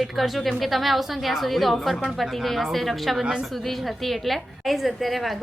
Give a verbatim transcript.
Wet કરજો કેમ કે તમે આવશો ને ત્યાં સુધી તો ઓફર પણ પતી ગઈ હશે, રક્ષાબંધન સુધી જ હતી. એટલે ગાઈઝ અત્યારે વાગો